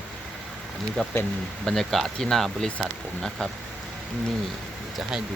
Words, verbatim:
อันนี้ก็เป็นบรรยากาศที่หน้าบริษัทผมนะครับนี่จะให้ดู